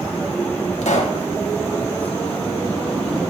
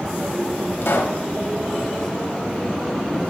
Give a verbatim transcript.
(no speech)